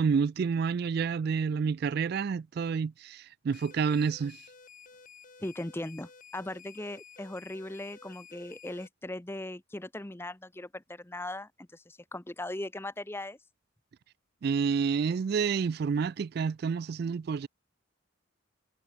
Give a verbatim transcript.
En mi último año ya de la mi carrera estoy enfocado en eso. Sí, te entiendo. Aparte que es horrible como que el estrés de quiero terminar, no quiero perder nada, entonces sí es complicado. ¿Y de qué materia es? Eh, es de informática, estamos haciendo un proyecto